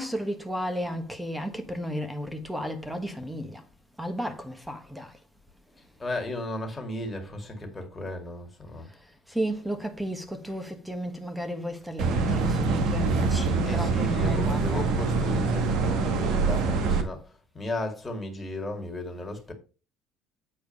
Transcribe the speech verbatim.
Il nostro rituale, anche, anche per noi è un rituale però di famiglia. Al bar come fai, dai? Beh, io non ho una famiglia, forse anche per quello, insomma. Sì, lo capisco, tu effettivamente magari vuoi stare lì sui tuoi amici, però mi alzo, mi giro, mi vedo nello specchio.